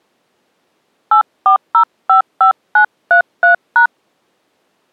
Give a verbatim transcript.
(no speech)